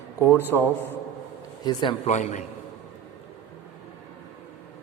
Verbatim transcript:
course of his employment.